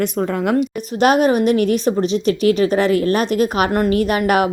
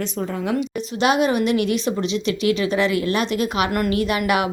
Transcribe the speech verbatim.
சொல்றாங்க. சுதாகர் வந்து நிதிஷை பிடிச்சி திட்டிட்டு இருக்கிறாரு. எல்லாத்துக்கும் காரணம் நீ தாண்டா